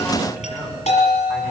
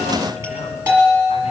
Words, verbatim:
(no speech)